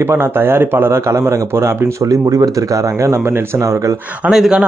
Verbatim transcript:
கண்டிப்பா நான் தயாரிப்பாளராக களமிறங்க போறேன் அப்படின்னு சொல்லி முடிவெடுத்திருக்காங்க நம்ம நெல்சன் அவர்கள். ஆனா இதுக்கான